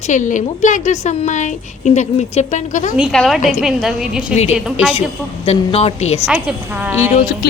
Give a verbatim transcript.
చెల్లేమో black dress అమ్మాయి. ఇందాక మీకు చెప్పాను కదా, నీకు అలవాటు అయిపోయిందా వీడియో షూట్ చేయడం. The naughtiest. ఈ రోజు